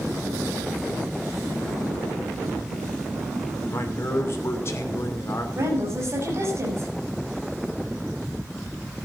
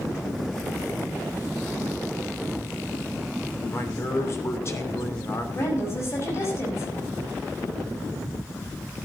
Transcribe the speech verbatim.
My nerves were tingling. Our Brendel's is such a distance.